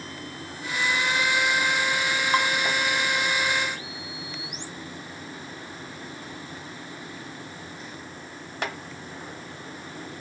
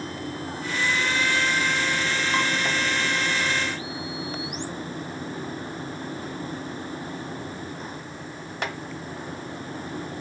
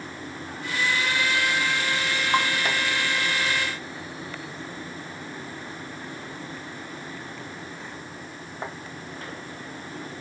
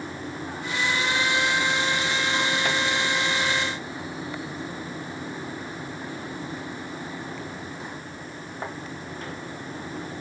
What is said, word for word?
(no speech)